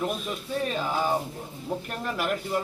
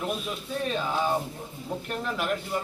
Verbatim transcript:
ముఖ్యంగా నగర శివారు